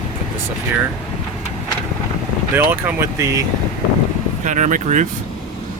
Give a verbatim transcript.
Put this up here. They all come with the panoramic roof.